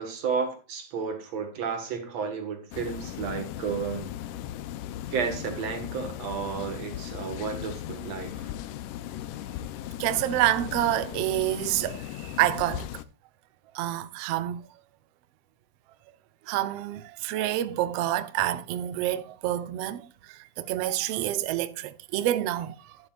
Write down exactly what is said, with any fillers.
a soft spot for classic Hollywood films like uh, Casablanca or It's a Wonderful Life. Casablanca is iconic. Uh, hum, Humphrey Bogart and Ingrid Bergman, the chemistry is electric, even now.